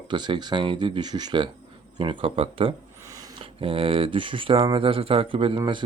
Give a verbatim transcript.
nokta seksen yedi düşüşle günü kapattı. Ee, düşüş devam ederse takip edilmesi